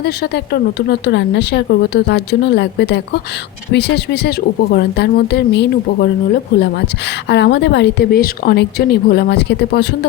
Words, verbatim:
আমাদের সাথে একটা নতুনত্ব রান্না শেয়ার করব। তো তার জন্য লাগবে দেখো বিশেষ বিশেষ উপকরণ। তার মধ্যে মেইন উপকরণ হলো ভোলা মাছ। আর আমাদের বাড়িতে বেশ অনেকজনই ভোলা মাছ খেতে পছন্দ